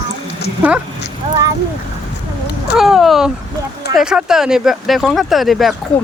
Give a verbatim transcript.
ฮะโอ้แต่คัตเตอร์นี่แบบแต่ของคัตเตอร์นี่แบบคุ้ม